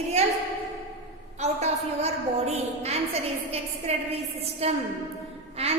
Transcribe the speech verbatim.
materials out of your body. Answer is excretory system.